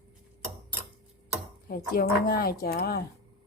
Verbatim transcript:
ไข่เจียวง่ายๆจ้า